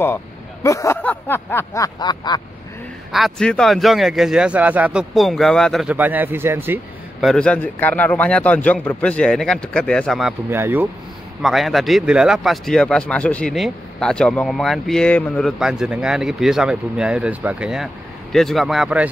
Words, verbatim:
Aji Tonjong ya guys ya, salah satu punggawa terdepannya efisiensi. Barusan karena rumahnya Tonjong Brebes ya, ini kan deket ya sama Bumiayu. Makanya tadi dilalah pas dia pas masuk sini tak aja omong-omongan piye menurut panjenengan iki bisa sampai Bumiayu dan sebagainya. Dia juga mengapresiasi